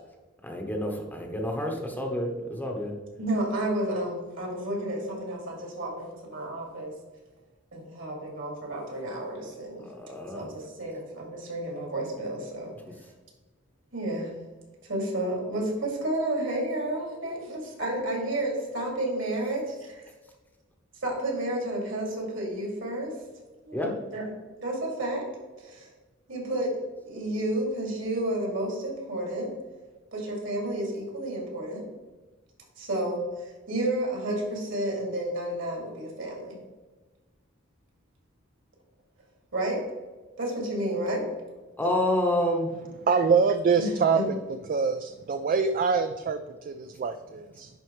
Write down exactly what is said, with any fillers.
I ain't getting no, I ain't getting no hearts. That's all good. It's all good. No, I was, um, I was looking at something else. I just walked into my office and have been gone for about three hours. And uh, so I'm just saying, I'm just ringing my voicemail. So, yeah. Just, uh, what's, what's going on? Hey, girl. I, I hear it's stopping marriage. Stop putting marriage on a pedestal and put you first. Yep. That's a fact. You put you because you are the most important, but your family is equally important. So you're one hundred percent and then ninety-nine will be a family. Right? That's what you mean, right? Um, I love this topic because the way I interpret it is like this.